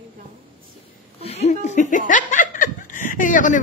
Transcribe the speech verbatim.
Ay, ako na